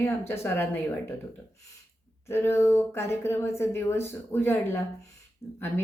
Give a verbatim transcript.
हे आमच्या सरांनाही वाटत होतं. तर कार्यक्रमाचा दिवस उजाडला. आम्ही